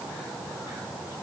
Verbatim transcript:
(no speech)